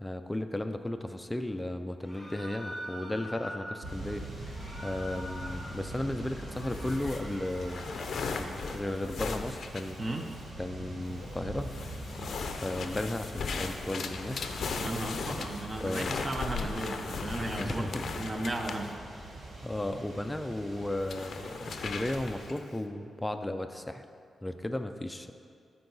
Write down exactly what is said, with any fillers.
آه، كل الكلام ده كله تفاصيل آه، مهتمين بيها ياما، وده اللي فرق في مكتبة اسكندرية. آم، بس أنا بالنسبة لي كان سفري كله قبل، غير غير بره مصر، كان امم كان القاهرة. آه، بنها عشان كنت والدي هناك. انا ازاي آه، تسمع عنها الاهميه؟ يعني برضه نعملها على اه وبنها واسكندرية ومطروح وبعض الأوقات الساحل، غير كده مفيش.